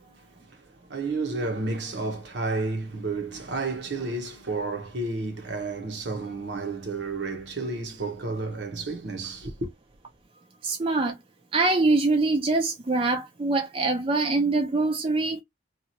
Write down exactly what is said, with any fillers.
I use a mix of Thai bird's eye chilies for heat and some milder red chilies for color and sweetness. Smart. I usually just grab whatever in the grocery.